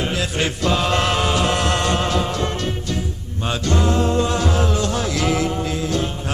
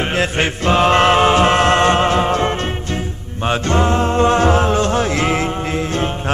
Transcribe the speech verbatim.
יחפה. מדוע לא הייתי